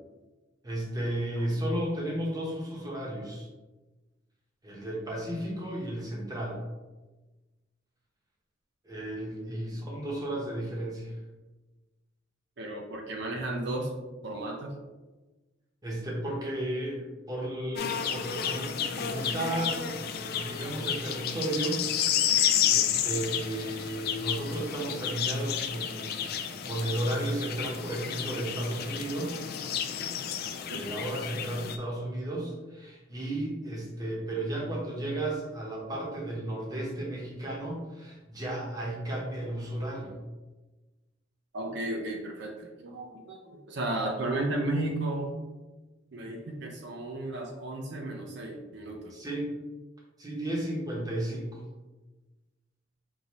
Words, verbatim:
Este, solo tenemos dos usos horarios, el del Pacífico y el central. El- y son dos horas de diferencia. Pero ¿por qué manejan dos formatos? Este, porque por, el- por como está, digamos, el territorio, este, nosotros estamos alineados con, con el horario central, por ejemplo, de Estados Unidos, de la hora central de Estados Unidos, y este, pero ya cuando llegas a la parte del nordeste mexicano, ya ahí cambia el uso horario. Ok, ok, perfecto. O sea, actualmente en México me dijiste que son las once menos seis minutos. Sí, sí, diez cincuenta y cinco.